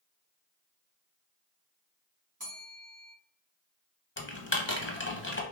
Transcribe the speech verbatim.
(no speech)